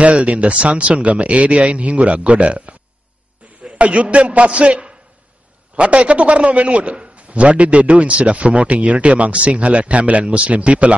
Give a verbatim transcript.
held in the Sansungama area in Hinguragoda. What did they do instead of promoting unity among Sinhala, Tamil and Muslim people